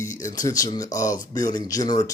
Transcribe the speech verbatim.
intention of building generative